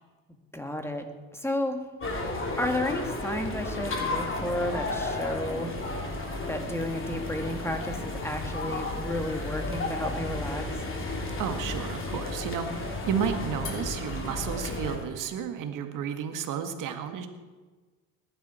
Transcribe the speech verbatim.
Got it. So, are there any signs I should look for that show that doing a deep breathing practice is actually really working to help me relax? Oh, sure, of course. You know, you might notice your muscles feel looser and your breathing slows down as